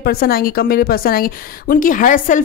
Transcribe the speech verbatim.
person आएंगे, कब मेरे पर्सन आएंगे, उनकी हायर सेल्फ